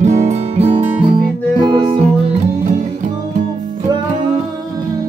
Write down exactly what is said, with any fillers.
(no speech)